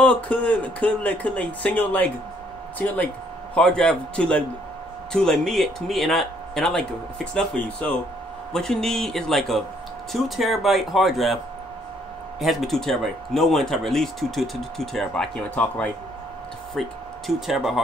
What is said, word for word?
Oh, could could like could like send your like send your like hard drive to like to like me to me and I and I like fix it up for you. So what you need is like a two terabyte hard drive. It has to be two terabyte. No one terabyte. At least two two two two terabyte. I can't even talk right. The freak. Two terabyte hard.